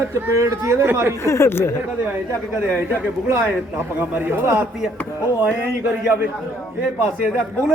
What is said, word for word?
ਚਪੇੜ ਸੀ ਇਹਦੇ ਮਾਰੀ ਕਦੇ ਆਏ ਜਾ ਕੇ ਕਦੇ ਆਏ ਜਾ ਕੇ ਬੁਗਲਾ ਆਏ ਆਪਾਂ ਮਾਰੀ ਉਹਦਾ ਆਤੀ ਆ ਉਹ ਆਏ ਹੀ ਕਰੀ ਜਾਵੇ ਇਹ ਪਾਸੇ ਦਾ